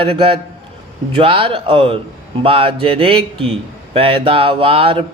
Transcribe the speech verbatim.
अंतर्गत ज्वार और बाजरे की पैदावार